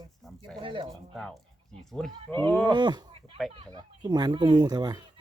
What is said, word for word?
น้ำแปดสามเก้าสี่ศูนย์โอ้ไปเถอะคือหมันก็มูเถอะวะ